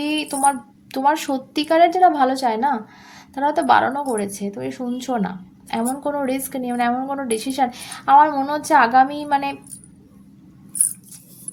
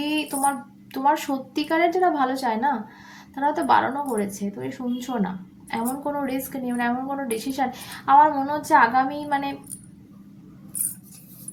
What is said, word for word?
তোমার তোমার সত্যিকারের যারা ভালো চায় না তারা হয়তো বারণও করেছে, তুমি শুনছো না। এমন কোনো রিস্ক নিও না, এমন কোনো ডিসিশান আমার মনে হচ্ছে আগামী মানে